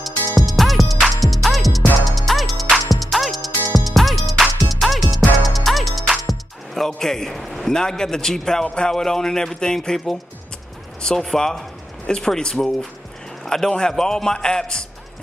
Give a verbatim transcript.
Okay, now I got the G-Power powered on and everything, people. So far, it's pretty smooth. I don't have all my apps